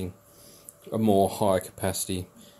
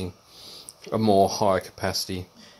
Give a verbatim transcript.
a more high capacity